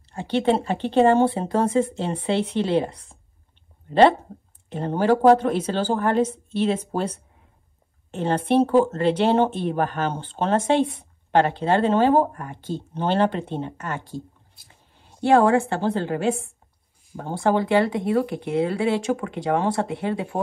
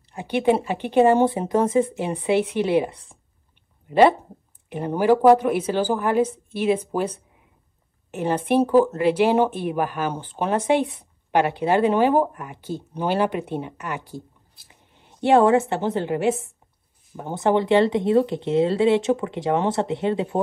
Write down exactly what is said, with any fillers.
Aquí, ten, aquí quedamos entonces en seis hileras, ¿verdad? En la número cuatro hice los ojales y después en la cinco relleno y bajamos con la seis para quedar de nuevo aquí, no en la pretina, aquí. Y ahora estamos del revés. Vamos a voltear el tejido que quede del derecho porque ya vamos a tejer de forma